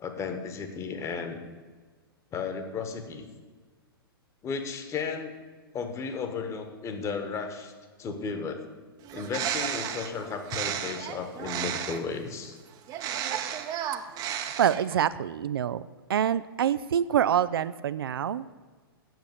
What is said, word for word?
authenticity, and uh, reciprocity, which can be overlooked in the rush to pivot. Investing in social capital pays off in multiple ways. Well, exactly, you know. And I think we're all done for now.